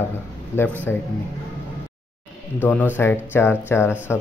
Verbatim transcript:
left side में दोनों side चार चार सब